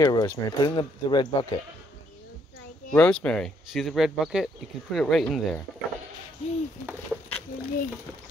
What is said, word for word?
Here, Rosemary, put it in the, the red bucket. Like Rosemary, see the red bucket? You can put it right in there.